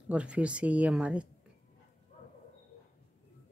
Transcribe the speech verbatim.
और फिर से ये हमारे